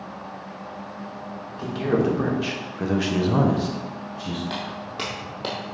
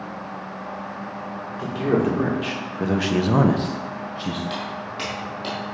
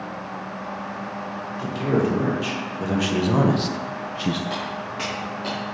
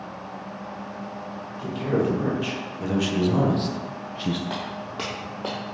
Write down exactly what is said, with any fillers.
Take care of the birch, for though she is honest, she's